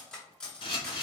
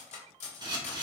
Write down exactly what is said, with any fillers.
(no speech)